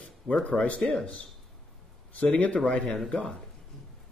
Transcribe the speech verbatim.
where Christ is, sitting at the right hand of God.